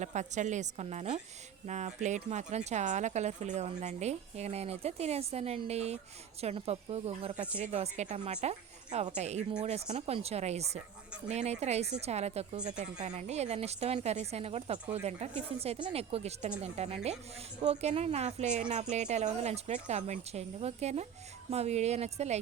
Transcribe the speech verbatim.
పచ్చళ్ళు వేసుకున్నాను. నా ప్లేట్ మాత్రం చాలా కలర్ఫుల్గా ఉందండి. ఇక నేనైతే తినేస్తానండి. చూడండి, పప్పు, గోంగూర పచ్చడి, దోసకాయ, టమాటా, ఆవకాయ ఈ మూడు వేసుకున్న కొంచెం రైస్. నేనైతే రైస్ చాలా తక్కువగా తింటానండి. ఏదైనా ఇష్టమైన కర్రీస్ అయినా కూడా తక్కువ తింటాను. టిఫిన్స్ అయితే నేను ఎక్కువగా ఇష్టంగా తింటానండి. ఓకేనా? నా ప్లే నా ప్లేట్ ఎలా ఉందో లంచ్ ప్లేట్ కామెంట్ చేయండి. ఓకేనా? మా వీడియో నచ్చితే లైక్